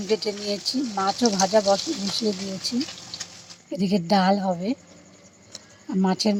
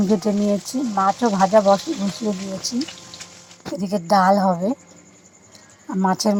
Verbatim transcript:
কেটে নিয়েছি, মাছও ভাজা বসিয়ে বসিয়ে দিয়েছি। এদিকে ডাল হবে, মাছের